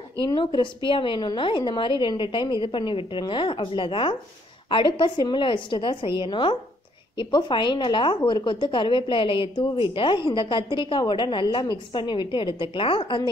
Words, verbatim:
இன்னும் கிறிஸ்பியாக வேணும்னா இந்த மாதிரி ரெண்டு டைம் இது பண்ணி விட்டுருங்க. அவ்வளோதான். அடுப்பை சிம்மில் வச்சுட்டு தான் செய்யணும். இப்போது ஃபைனலாக ஒரு கொத்து கருவேப்பிலை இலையை தூவிட்டு இந்த கத்திரிக்காவோட நல்லா மிக்ஸ் பண்ணி விட்டு எடுத்துக்கலாம். அந்த